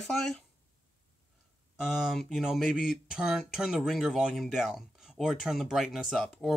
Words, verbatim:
Wi-Fi, um, you know, maybe turn turn the ringer volume down or turn the brightness up or